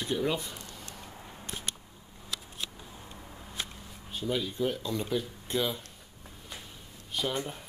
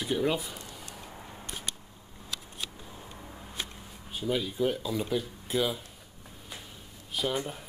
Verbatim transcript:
to get rid of. Some eighty grit on the big uh, sander.